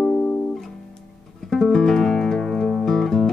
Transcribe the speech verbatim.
(no speech)